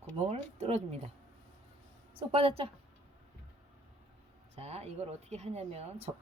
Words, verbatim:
구멍을 뚫어줍니다. 쏙 빠졌죠? 자, 이걸 어떻게 하냐면